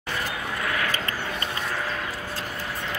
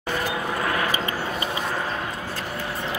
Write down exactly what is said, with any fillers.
(no speech)